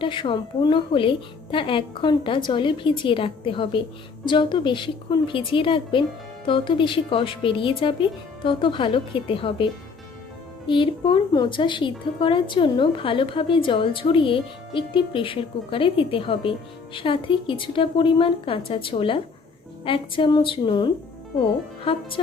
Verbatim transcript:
টা সম্পূর্ণ হলে তা এক ঘন্টা জলে ভিজিয়ে রাখতে হবে। যত বেশিক্ষণ ভিজিয়ে রাখবেন তত বেশি কষ বেরিয়ে যাবে, তত ভালো খেতে হবে। এরপর মোচা সিদ্ধ করার জন্য ভালোভাবে জল ঝরিয়ে একটি প্রেসার কুকারে দিতে হবে। সাথে কিছুটা পরিমাণ কাঁচা ছোলা, এক চামচ নুন ও হাফ চামচ